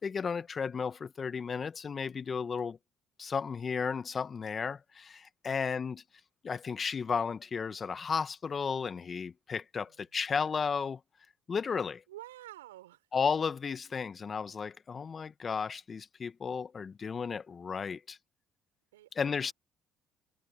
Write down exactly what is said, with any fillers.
they get on a treadmill for thirty minutes and maybe do a little something here and something there. And I think she volunteers at a hospital and he picked up the cello, literally Wow. all of these things. And I was like, oh my gosh, these people are doing it right. They And are. there's